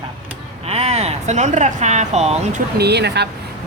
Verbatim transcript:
ครับอ่าสนนราคาของชุดนี้นะครับ